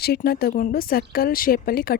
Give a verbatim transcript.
ಶೀಟ್ನ ತಗೊಂಡು ಸರ್ಕಲ್ ಶೇಪಲ್ಲಿ ಕಟ್